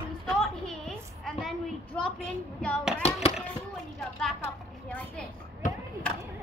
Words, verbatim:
we start here, and then we drop in with our round handle, and you go back up in here like this.